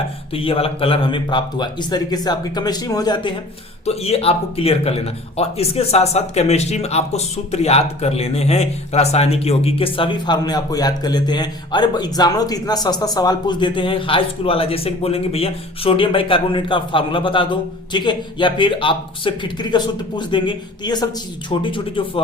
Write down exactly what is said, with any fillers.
तो ये वाला कलर हमें प्राप्त हुआ। इस तरीके से आपके केमिस्ट्री में हो जाते हैं, तो ये आपको क्लियर कर लेना। और इसके साथ साथ केमिस्ट्री में आपको सूत्र याद कर लेने हैं, रासायनिक यौगिक के सभी फार्मूले आपको याद कर लेते हैं। अरे एग्जामिनर तो इतना सस्ता सवाल पूछ देते हैं हाई स्कूल वाला, जैसे कि बोलेंगे भैया सोडियम बाइकार्बोनेट का फार्मूला बता दो, ठीक है, या फिर आपसे फिटकरी का सूत्र पूछ देंगे। तो ये सब छोटी छोटी जो